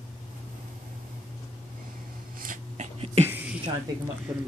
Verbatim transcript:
You try and pick them up and put them